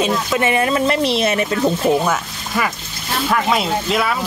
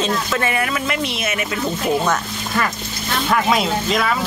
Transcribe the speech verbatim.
เห็นเป็นอะไรนั้นมันไม่มีไงในเป็นผงๆอ่ะหักหักไม่เวลา